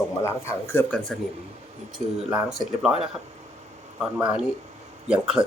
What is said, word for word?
ส่งมาล้างถังเคลือบกันสนิมนี่คือล้างเสร็จเรียบร้อยแล้วครับตอนมานี่อย่างเคลอะ